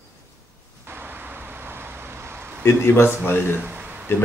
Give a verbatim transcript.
In Eberswalde.